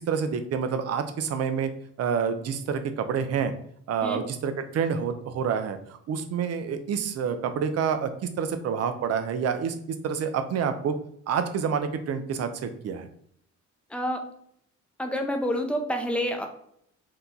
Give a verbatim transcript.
तरह से देखते हैं मतलब आज के समय में अ, जिस तरह के कपड़े हैं अ, हुँ। जिस तरह का ट्रेंड हो हो रहा है, उसमें इ इस कपड़े का अ, किस तरह से प्रभाव पड़ा है या इस किस तरह से अपने आप को आज के ज़माने के ट्रेंड के साथ सेट किया है? अ, अगर मैं बोलूँ तो पहले अ